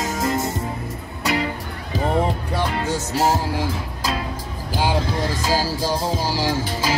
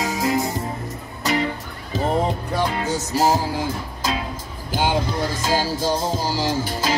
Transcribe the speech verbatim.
Woke up this morning, gotta put a scent of a woman